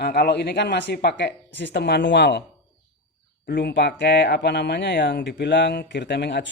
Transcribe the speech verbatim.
Nah, kalau ini kan masih pakai sistem manual, belum pakai apa namanya yang dibilang gear timing